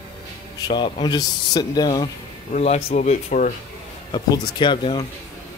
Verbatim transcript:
shop. I'm just sitting down, relax a little bit before I pull this cab down.